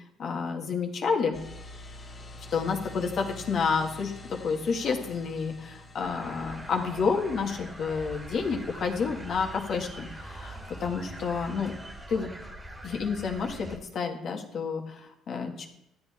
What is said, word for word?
а, замечали, что у нас такой достаточно суще- такой существенный а, объем наших э, денег уходил на кафешки. Потому что, ну, ты вот, я не знаю, можешь себе представить, да, что э, ч-